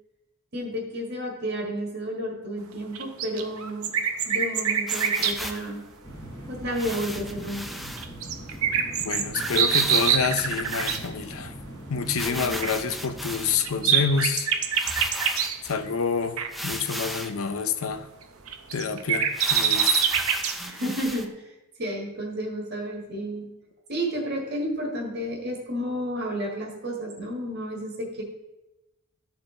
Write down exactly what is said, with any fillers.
Siente que se va a quedar en ese dolor todo el tiempo, pero de un momento a otro ya, pues la vida vuelve a ser buena. Bueno, espero que todo sea así, María Camila. Muchísimas gracias por tus consejos. Salgo mucho más animado de esta terapia. Sí, hay consejos, a ver si... Sí, yo creo que lo importante es como hablar las cosas, ¿no? Uno a veces se quiere